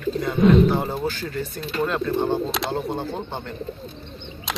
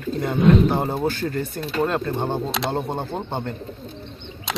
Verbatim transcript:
কিনে আনবেন, তাহলে অবশ্যই রেসিং করে আপনি ভালো ভালো ফলাফল পাবেন।